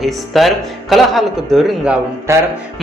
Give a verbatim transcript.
ఇస్తారు, కలహాలకు దూరంగా ఉంటారు.